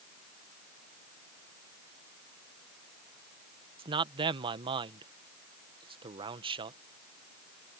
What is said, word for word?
It's not them I mind, it's the round shot.